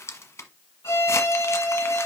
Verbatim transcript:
(no speech)